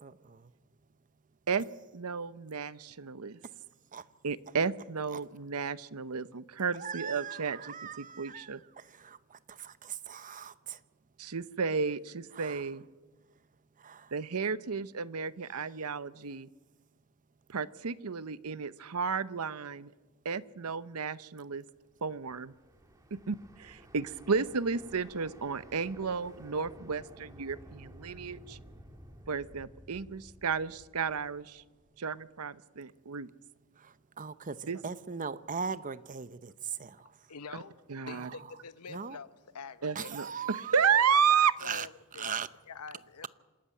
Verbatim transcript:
Uh-uh. Ethno-nationalist. Ethno-nationalism, courtesy of ChatGPT, Quisha. What the fuck is that? She say, she say, the heritage American ideology, particularly in its hardline ethno-nationalist form, explicitly centers on Anglo-Northwestern European lineage, for example, English, Scottish, Scot-Irish, German Protestant roots. Oh, because it ethno-aggregated itself. You know, oh, they think that this myth, no, no, it's aggregated.